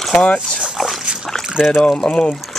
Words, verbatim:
conch that um, I'm going to